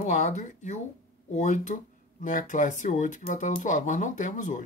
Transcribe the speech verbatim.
um lado e o oito, né, classe oito, que vai estar do outro lado, mas não temos hoje.